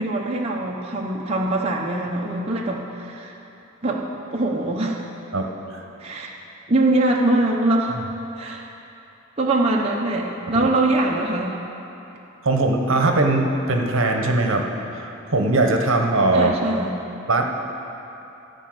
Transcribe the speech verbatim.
โน้ตให้เราทำทำประสานงานเนาะเออก็เลยแบบแบบโอ้โห ครับยุ่งยากมากแล้วก็ประมาณนั้นแหละแล้วเราอยากนะคะของผมอ่าถ้าเป็นเป็นแพลนใช่ไหมครับผมอยากจะทำเอ่ออ่าใช่รัฐ